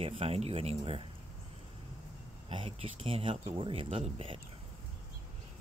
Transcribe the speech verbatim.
Can't find you anywhere. I just can't help but worry a little bit.